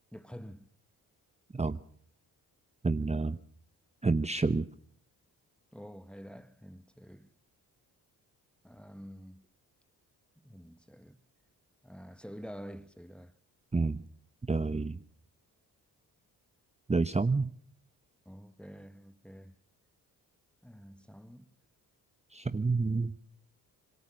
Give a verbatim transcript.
Nhục hình. Ờ, hình uh, hình sự. Ồ, hay đấy, hình sự. Um, hình sự. À, sự đời, sự đời. Ừ, đời. Đời sống. Ok, ok. À, sống. Sống.